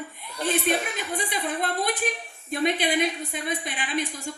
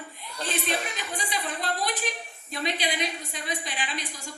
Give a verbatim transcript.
Y siempre mi esposo se fue a Guamuchi, yo me quedé en el crucero a esperar a mi esposo.